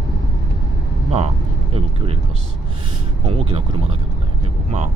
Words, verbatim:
まあ結構距離あります。まあ、大きな車だけどね、結構まあ